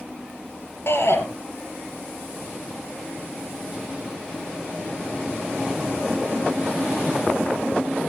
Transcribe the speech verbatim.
(no speech)